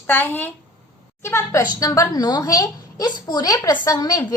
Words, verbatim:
है। इसके बाद प्रश्न नंबर नौ है, इस पूरे प्रसंग में